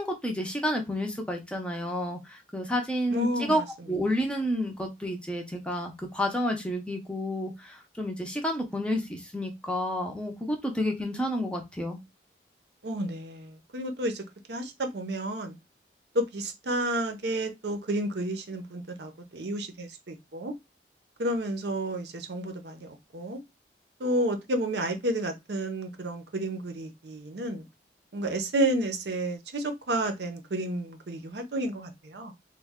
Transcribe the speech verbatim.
것도 이제 시간을 보낼 수가 있잖아요. 그 사진 어 찍어 갖고 맞습니다. 올리는 것도 이제 제가 그 과정을 즐기고 좀 이제 시간도 보낼 수 있으니까 어 그것도 되게 괜찮은 것 같아요. 어 네. 그리고 또 이제 그렇게 하시다 보면 또 비슷하게 또 그림 그리시는 분들하고 또 이웃이 될 수도 있고 그러면서 이제 정보도 많이 얻고 또 어떻게 보면 아이패드 같은 그런 그림 그리기는 뭔가 에스엔에스에 최적화된 그림 그리기 활동인 것 같아요.